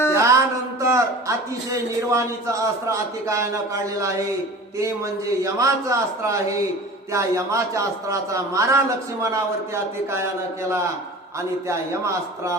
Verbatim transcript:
त्यानंतर अतिशय निर्वाणीचं अस्त्र अतिकायानं काढलेलं आहे, ते म्हणजे यमाचं अस्त्र आहे. त्या यमाच्या अस्त्राचा मारा लक्ष्मणावरती अतिकायानं केला आणि त्या यमास्त्रा